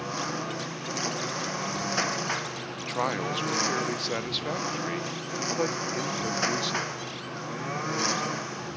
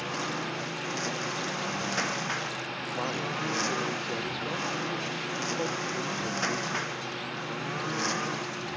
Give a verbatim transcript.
Trials were rarely satisfactory, but they produced